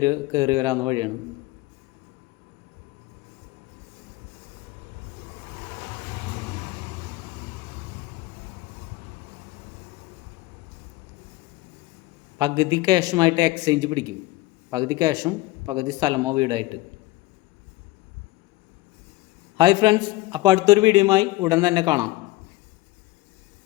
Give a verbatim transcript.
കയറി വരാവുന്ന വഴിയാണ്. പകുതി ക്യാഷുമായിട്ട് എക്സ്ചേഞ്ച് പിടിക്കും. പകുതി ക്യാഷും പകുതി സ്ഥലമോ വീടായിട്ട്. ഹായ് ഫ്രണ്ട്സ്, അപ്പോൾ അടുത്തൊരു വീഡിയോയുമായി ഉടൻ തന്നെ കാണാം.